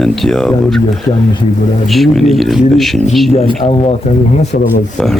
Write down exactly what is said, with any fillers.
Ent ya bur. Şmini yirmi beşinci. Diyen avvatını nasıl alamazsın?